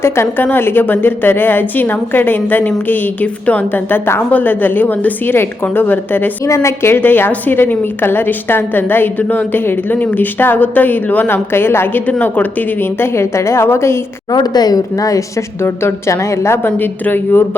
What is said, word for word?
ಮತ್ತು ಕನಕನೂ ಅಲ್ಲಿಗೆ ಬಂದಿರ್ತಾರೆ. ಅಜ್ಜಿ ನಮ್ಮ ಕಡೆಯಿಂದ ನಿಮಗೆ ಈ ಗಿಫ್ಟು ಅಂತಂತ ತಾಂಬೂಲದಲ್ಲಿ ಒಂದು ಸೀರೆ ಇಟ್ಕೊಂಡು ಬರ್ತಾರೆ. ನೀನನ್ನ ಕೇಳಿದೆ ಯಾವ ಸೀರೆ ನಿಮಗೆ ಕಲರ್ ಇಷ್ಟ ಅಂತಂದ. ಇದನ್ನು ಅಂತ ಹೇಳಿದ್ಲು. ನಿಮ್ಗೆ ಇಷ್ಟ ಆಗುತ್ತೋ ಇಲ್ವೋ, ನಮ್ಮ ಕೈಯಲ್ಲಿ ಆಗಿದ್ದು ನಾವು ಕೊಡ್ತಿದೀವಿ ಅಂತ ಹೇಳ್ತಾಳೆ. ಅವಾಗ ಈಗ ನೋಡ್ದೆ ಇವ್ರನ್ನ ಎಷ್ಟೆಷ್ಟು ದೊಡ್ಡ ದೊಡ್ಡ ಜನ ಎಲ್ಲ ಬಂದಿದ್ರು. ಇವ್ರು